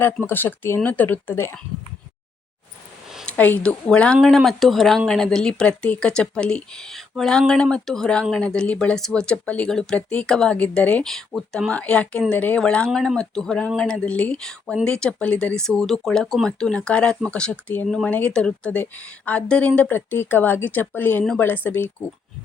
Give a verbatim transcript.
ಸಕಾರಾತ್ಮಕ ಶಕ್ತಿಯನ್ನು ತರುತ್ತದೆ. ಐದು. ಒಳಾಂಗಣ ಮತ್ತು ಹೊರಾಂಗಣದಲ್ಲಿ ಪ್ರತ್ಯೇಕ ಚಪ್ಪಲಿ. ಒಳಾಂಗಣ ಮತ್ತು ಹೊರಾಂಗಣದಲ್ಲಿ ಬಳಸುವ ಚಪ್ಪಲಿಗಳು ಪ್ರತ್ಯೇಕವಾಗಿದ್ದರೆ ಉತ್ತಮ. ಯಾಕೆಂದರೆ ಒಳಾಂಗಣ ಮತ್ತು ಹೊರಾಂಗಣದಲ್ಲಿ ಒಂದೇ ಚಪ್ಪಲಿ ಧರಿಸುವುದು ಕೊಳಕು ಮತ್ತು ನಕಾರಾತ್ಮಕ ಶಕ್ತಿಯನ್ನು ಮನೆಗೆ ತರುತ್ತದೆ. ಆದ್ದರಿಂದ ಪ್ರತ್ಯೇಕವಾಗಿ ಚಪ್ಪಲಿಯನ್ನು ಬಳಸಬೇಕು.